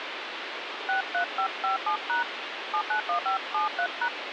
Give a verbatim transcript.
(no speech)